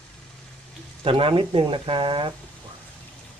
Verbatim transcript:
เติมน้ำนิดนึงนะครับ